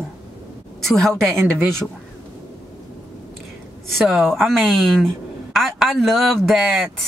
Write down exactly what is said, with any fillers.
to help that individual. So, I mean, I, I love that